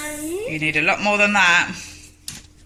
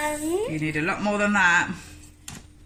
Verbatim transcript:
You need a lot more than that.